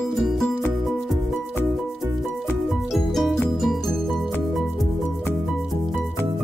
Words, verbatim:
(no speech)